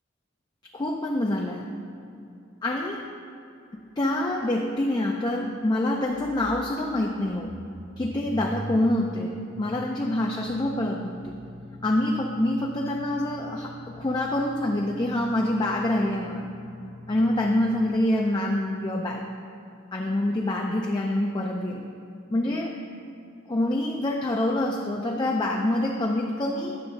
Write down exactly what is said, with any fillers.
खूप बंद झालाय. आणि त्या व्यक्तीने आता मला त्यांचं नावसुद्धा माहीत नाही हो, की ते दादा कोण होते? मला त्यांची भाषासुद्धा कळत नव्हती. आम्ही फक्त मी फक्त त्यांना असं हा खुणा करून सांगितलं, की "हां, माझी बॅग राहिली आहे" म्हणून. आणि मग त्यांनी मला सांगितलं, की "हिअर मॅम युअर बॅग." आणि मग मी ती बॅग घेतली आणि मी परत गेले. म्हणजे कोणी जर ठरवलं असतं, तर त्या बॅगमध्ये कमीत कमी